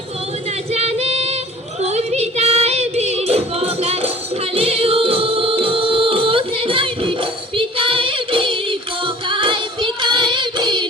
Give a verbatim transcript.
পিতায় বিড়ি পোকায় পিতায় বিড়ি